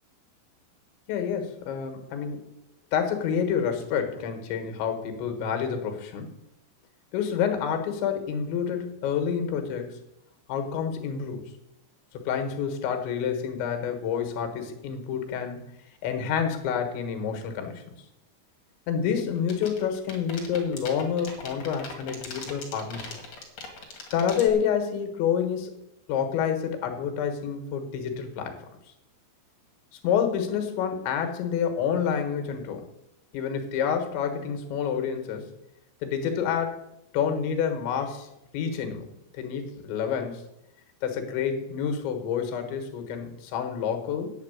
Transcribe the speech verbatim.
Yeah, yes. Um, I mean, that's a creative respect can change how people value the profession. Because when artists are included early in projects, outcomes improves. So clients will start realizing that a voice artist input can enhance clarity and emotional connections. And this mutual trust can lead to a longer contract and a deeper partnership. The other area I see growing is localized advertising for digital platforms. Small business want ads in their own language and tone. Even if they are targeting small audiences, the digital ad don't need a mass reach anymore. They need relevance. That's a great news for voice artists who can sound local